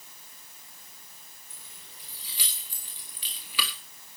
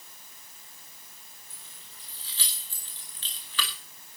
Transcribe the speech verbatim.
(no speech)